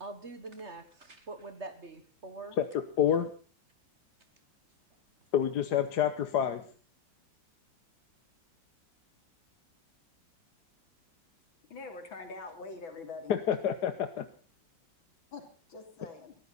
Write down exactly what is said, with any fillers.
I'll do the next. What would that be? Four? Chapter four. So we just have chapter five. You know, we're trying to outweight everybody. Just saying.